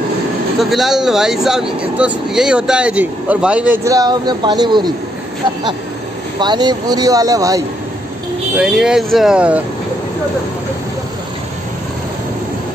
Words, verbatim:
तो फिलहाल भाई साहब तो यही होता है जी। और भाई बेच रहा है अपने पानी पूरी पानी पूरी वाले भाई। तो एनीवेज